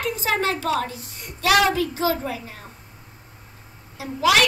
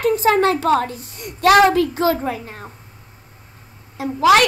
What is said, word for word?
inside my body. That would be good right now. And why